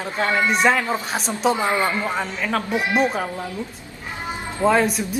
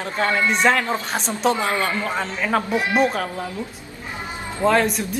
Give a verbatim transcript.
design or xasan tob alla noocan ina buuq buuq alla waayo